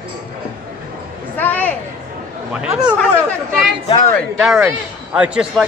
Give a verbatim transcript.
Darren, Darren, I'd just like